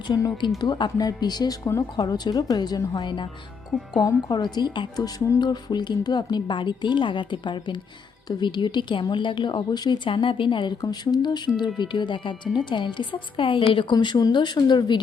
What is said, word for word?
জন্য কিন্তু আপনার বিশেষ কোনো খরচেরও প্রয়োজন হয় না। খুব কম খরচেই এত সুন্দর ফুল কিন্তু আপনি বাড়িতেই লাগাতে পারবেন। তো ভিডিওটি কেমন লাগলো অবশ্যই জানাবেন, আর এরকম সুন্দর সুন্দর ভিডিও দেখার জন্য চ্যানেলটি সাবস্ক্রাইব, এরকম সুন্দর সুন্দর ভিডিও